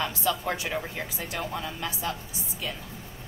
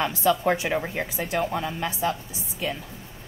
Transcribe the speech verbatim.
um, self-portrait over here because I don't want to mess up the skin.